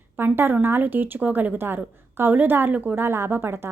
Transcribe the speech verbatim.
పంట రుణాలు తీర్చుకోగలుగుతారు. కౌలుదారులు కూడా లాభపడతారు.